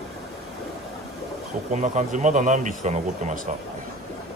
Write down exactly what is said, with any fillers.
そうこんな感じでまだ何匹か残ってました。